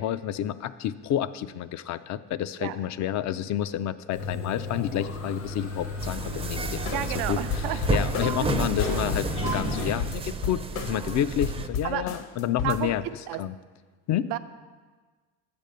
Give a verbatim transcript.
geholfen, weil sie immer aktiv, proaktiv immer gefragt hat, weil das fällt ja. immer schwerer. Also sie musste immer zwei, drei Mal fragen, die gleiche Frage, bis ich überhaupt sagen konnte, nee, nee, ja, genau. So ja, und ich habe auch irgendwann das mal halt im Gang so, ja, mir geht's gut. Ich meinte wirklich, so, ja, ja. Und dann nochmal näher. Hm?